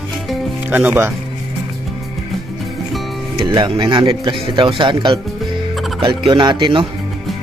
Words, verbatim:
ano ba? Yun lang, nine hundred plus three thousand. Cal calculate natin, no?